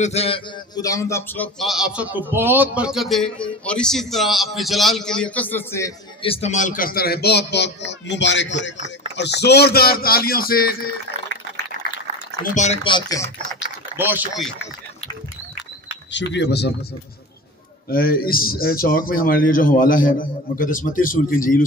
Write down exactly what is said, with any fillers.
खुदावंद आप सबको बहुत बरकत दे और इसी तरह अपने जलाल के लिए कसरत से इस्तेमाल करता रहे। बहुत बहुत मुबारक हो और जोरदार तालियों से मुबारकबाद करें। बहुत शुक्रिया शुक्रिया बस। इस चौक में हमारे लिए जो हवाला है मुक़द्दस मत्ती रसूल की इंजील